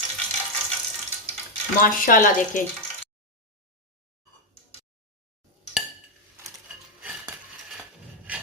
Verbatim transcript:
माशाल्लाह देखें